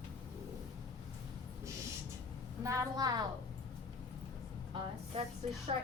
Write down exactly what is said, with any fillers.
Not allowed. Us. That's the short